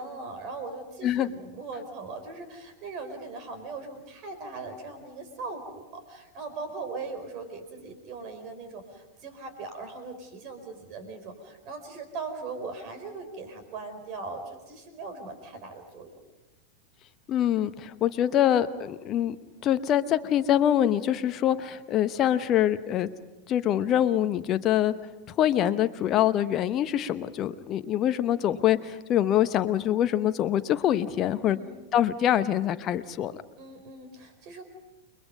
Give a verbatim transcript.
了，然后我就继续读过去了，就是那种就感觉好像没有什么太大的这样的一个效果。然后包括我也有时候给自己定了一个那种计划表，然后就提醒自己的那种，然后其实到时候我还是会给它关掉，就其实没有什么太大的作用。嗯，我觉得，嗯嗯，就再再可以再问问你，就是说，呃，像是，呃，这种任务，你觉得拖延的主要的原因是什么？就你你为什么总会就有没有想过，就为什么总会最后一天或者倒数第二天才开始做呢？嗯嗯，其实